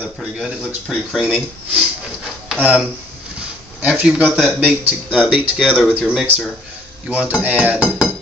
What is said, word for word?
They're pretty good. It looks pretty creamy. Um, after you've got that baked, to, uh, baked together with your mixer, you want to add